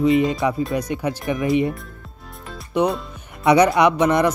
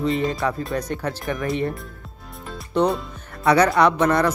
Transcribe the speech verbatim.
हुई है, काफ़ी पैसे खर्च कर रही है। तो अगर आप बनारस